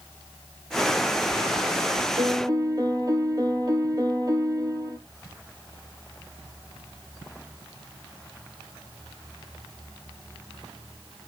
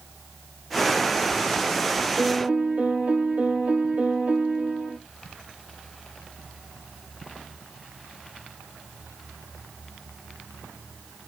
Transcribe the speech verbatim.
(no speech)